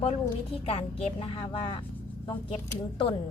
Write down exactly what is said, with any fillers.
บ่รู้วิธีการเก็บนะคะว่าต้องเก็บถึงต้น